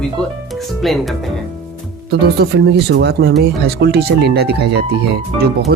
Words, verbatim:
को एक्सप्लेन करते हैं। तो दोस्तों फिल्म की शुरुआत में हमें हाई स्कूल टीचर लिंडा दिखाई जाती है जो बहुत